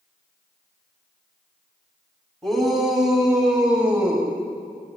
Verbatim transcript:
Ooh.